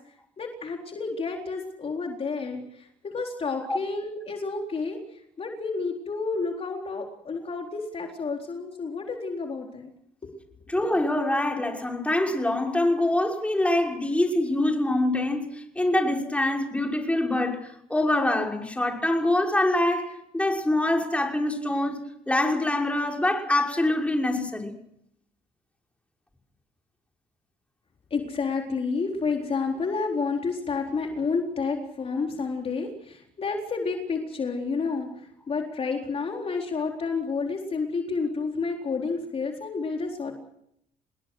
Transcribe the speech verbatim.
that actually get us over there. Because talking is okay, but we need to look out look out these steps also. So what do you think about that? True, you're right. Like sometimes long term goals feel like these huge mountains in the distance, beautiful but overwhelming. Short term goals are like the small stepping stones, less glamorous but absolutely necessary. Exactly. For example, I want to start my own tech firm someday. That's a big picture, you know. But right now, my short term goal is simply to improve my coding skills and build a sort